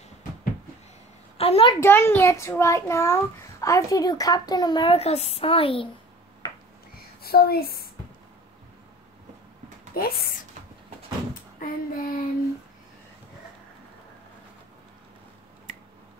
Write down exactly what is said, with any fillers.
I'm not done yet right now. I have to do Captain America's sign. So it's this, and then